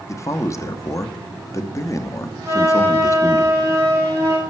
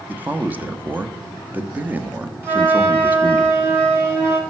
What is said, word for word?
It follows, therefore, that Barrymore, since only between